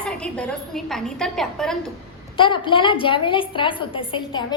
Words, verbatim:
साठी दररोज तुम्ही पाणी तर प्या, परंतु तर आपल्याला ज्या वेळेस त्रास होत असेल त्यावेळेस